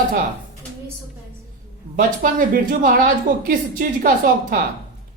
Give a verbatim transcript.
था? बचपन में बिरजू महाराज को किस चीज का शौक था?